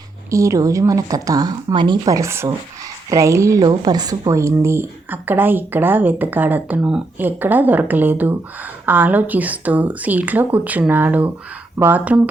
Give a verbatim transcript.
ఈరోజు మన కథ మనీ పర్సు. రైలులో పర్సు పోయింది. అక్కడ ఇక్కడ వెతకాడతను, ఎక్కడా దొరకలేదు. ఆలోచిస్తూ సీట్లో కూర్చున్నాడు. బాత్రూమ్కి